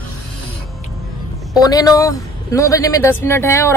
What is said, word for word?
पौने नौ नौ बजने में दस मिनट है और